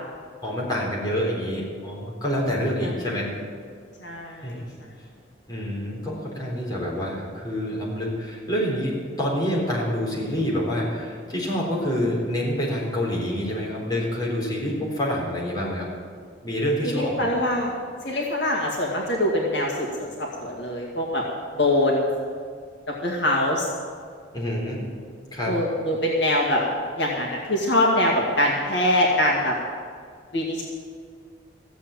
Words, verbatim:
อ๋อ มันต่างกันเยอะอย่างงี้ อ๋อ ก็แล้วแต่เรื่องอีกใช่ไหม? ใช่ อืม ใช่ อืม ก็ค่อนข้างที่จะแบบว่า คือล้ำลึก แล้วอย่างงี้ตอนนี้ยังตามดูซีรีส์แบบว่าที่ชอบก็คือเน้นไปทางเกาหลี อย่างงี้ใช่ไหมครับ? เดย เคยดูซีรีส์พวกฝรั่ง อะไรงี้บ้างไหมครับ? มีเรื่องทซีี่ชรีส์ฝอบไหม? รั่ง ซีรีส์ฝรั่งอะส่วนมากจะดูเป็นแนวสืบสวนสอบสวนเลย พวกแบบ Bones Doctor House อือฮึ ครดัู บ ดูเป็นแนวแบบอย่างงั้นน่ะ คือชอบแนวแบบการแพทย์ การแบบวินิจ